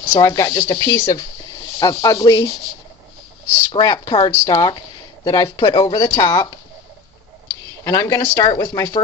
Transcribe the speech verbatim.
So I've got just a piece of, of ugly scrap cardstock that I've put over the top. And I'm going to start with my first